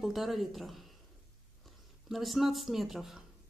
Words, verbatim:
полтора литра на восемнадцать метров.